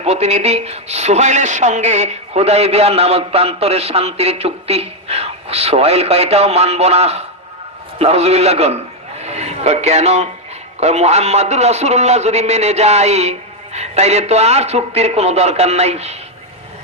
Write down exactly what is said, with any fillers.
প্রতিনিধি সুহাইলের সঙ্গে হুদায়বিয়া নামক প্রান্তরে শান্তির চুক্তি। সুহাইল কয় এটাও মানব না। নাউজুবিল্লাহ কোন কেন? কয় মুহাম্মদুর রাসূলুল্লাহ যদি মেনে যায় তাইলে তো আর চুক্তির কোনো দরকার নাই।